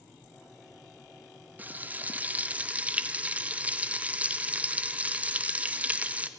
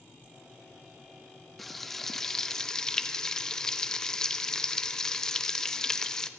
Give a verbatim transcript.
(no speech)